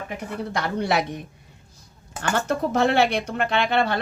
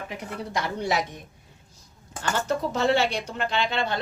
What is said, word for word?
খেতে কিন্তু দারুণ লাগে, আমার তো খুব ভালো লাগে। তোমরা কারা কারা ভালো